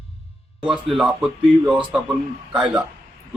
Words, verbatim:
असलेला आपत्ती व्यवस्थापन कायदा